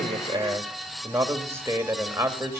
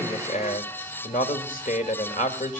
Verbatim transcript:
Let's add another state at an average